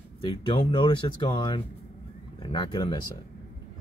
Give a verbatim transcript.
They don't notice it's gone. They're not going to miss it.